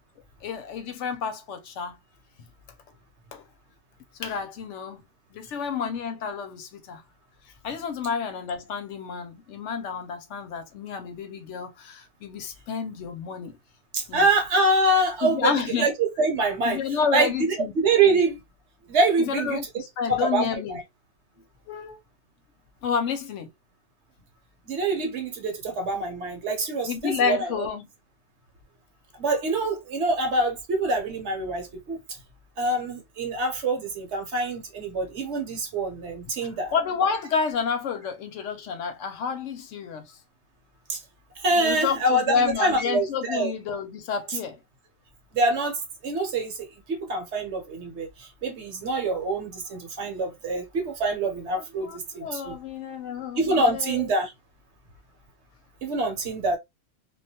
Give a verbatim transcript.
a, a different passport sha, so that you know they say when money enter love is sweeter. I just want to marry an understanding man, a man that understands that me I'm a baby girl, you will spend your money. Like Uh uh if oh you're baby, you're just saying my if mind. you're not Like ready did they, to did they really did they if really you're not bring you ready to to this to spend, talk don't about near my me. mind? Oh, I'm listening. Did they really bring you today to talk about my mind? Like seriously, If you this is what like I want. oh But you know, you know about people that really marry wise people. Um, in Afro, this you can find anybody, even this one, um, Tinder. but the white guys on Afro intro- introduction are, are hardly serious. You Eh, talk I to was, there was a them time and I then was there. suddenly they'll disappear. They are not, you know, say, say people can find love anywhere. Maybe it's not your own this thing to find love there. People find love in Afro this thing too. Oh, me, no, no, Even on no. Tinder, even on Tinder.